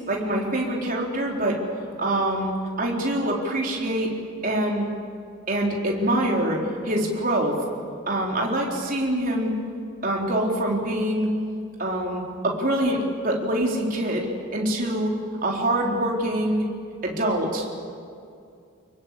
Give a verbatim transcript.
like my favorite character, but um, I do appreciate and and admire his growth. Um, I like seeing him um, go from being um, a brilliant but lazy kid into a hard-working adult